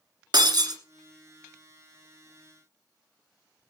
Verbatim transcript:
(no speech)